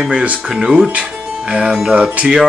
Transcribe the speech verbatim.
My name is Knut, and uh, T R